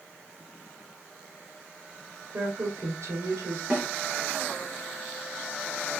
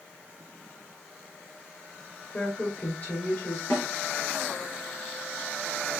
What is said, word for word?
Careful, continue to